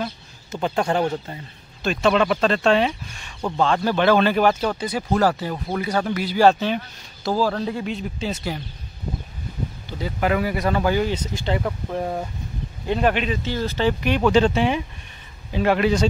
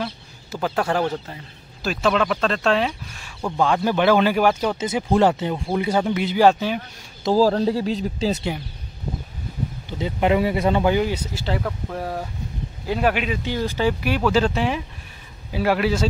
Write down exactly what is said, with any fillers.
तो पत्ता ख़राब हो जाता है। तो इतना बड़ा पत्ता रहता है और बाद में बड़े होने के बाद क्या होते हैं, इसे फूल आते हैं, फूल के साथ में बीज भी आते हैं, तो वो अरंडी के बीज बिकते हैं इसके। तो देख पा रहे होंगे किसानों भाइयों, इस इस टाइप का इनका आखड़ी रहती है, इस टाइप के पौधे रहते हैं इनका आखड़ी जैसे